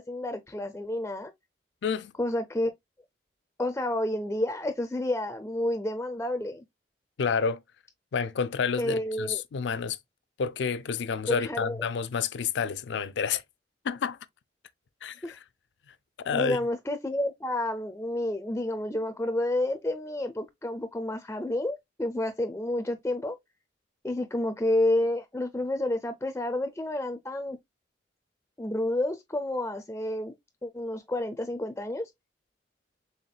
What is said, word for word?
sin dar clase ni nada, mm. cosa que, o sea, hoy en día eso sería muy demandable. Claro, va en contra de los Eh, derechos humanos, porque pues digamos ahorita claro, damos más cristales, no me enteras. Ay, digamos que sí, o sea, mi, digamos, yo me acuerdo de, de mi época un poco más jardín, que fue hace mucho tiempo, y sí como que los profesores, a pesar de que no eran tan rudos como hace unos cuarenta cincuenta años,